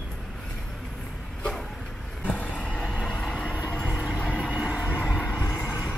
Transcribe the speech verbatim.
(no speech)